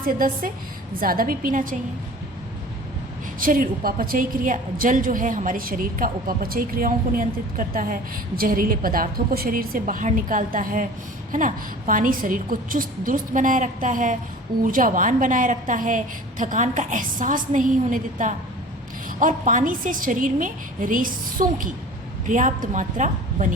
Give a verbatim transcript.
से दस से ज़्यादा भी पीना चाहिए। शरीर उपापचयी क्रिया, जल जो है हमारे शरीर का उपापचयी क्रियाओं को नियंत्रित करता है, जहरीले पदार्थों को शरीर से बाहर निकालता है, है ना। पानी शरीर को चुस्त दुरुस्त बनाए रखता है, ऊर्जावान बनाए रखता है, थकान का एहसास नहीं होने देता, और पानी से शरीर में रेशों की पर्याप्त मात्रा बनी